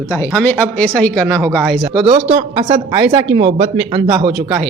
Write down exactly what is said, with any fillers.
होता है। हमें अब ऐसा ही करना होगा आयशा। तो दोस्तों असद आयशा की मोहब्बत में अंधा हो चुका है।